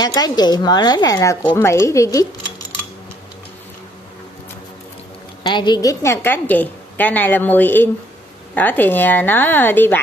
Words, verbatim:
Các anh chị, món lớn này là của Mỹ, Rigid. Đây, Rigid nha các anh chị. Cái này là mười inch. Đó thì nó đi bán